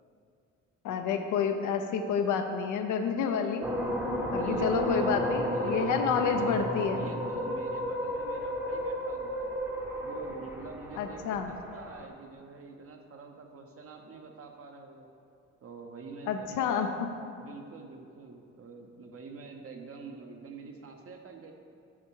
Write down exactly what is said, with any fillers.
अरे कोई ऐसी कोई बात नहीं है डरने वाली। बाकी चलो कोई बात नहीं, ये है नॉलेज बढ़ती है। एक मेरे बगल में मेरा भाई बैठा हुआ है, वो मतलब मुझे बड़ा अच्छा। हंसता है कि जो है इतना सरल सा क्वेश्चन आप नहीं बता पा रहे हो। तो वही मैं सोच अच्छा। रहा था। बिल्कुल बिल्कुल, तो वही मैं एकदम एकदम मेरी सांसें अटक गई।